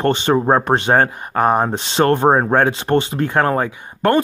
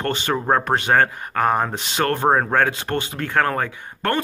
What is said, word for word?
supposed to represent on the silver and red. It's supposed to be kind of like Bone